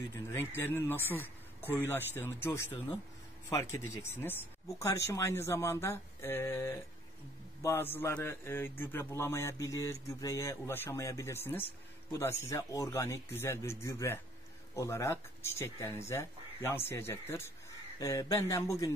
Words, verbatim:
Renklerinin nasıl koyulaştığını, coştuğunu fark edeceksiniz. Bu karışım aynı zamanda e, bazıları e, gübre bulamayabilir, gübreye ulaşamayabilirsiniz. Bu da size organik, güzel bir gübre olarak çiçeklerinize yansıyacaktır. E, benden bugün